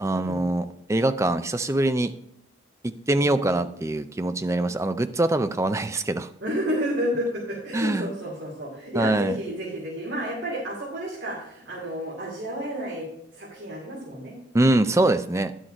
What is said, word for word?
あの、映画館久しぶりに行ってみようかなっていう気持ちになりました。あの、グッズは多分買わないですけど。そうそうそうそう。いや、ぜはい。ひぜひぜひ。まあ、やっぱりあそこでしか、あの、味わえない作品ありますもんね。うん、そうですね。